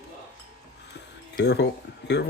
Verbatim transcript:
Careful, careful.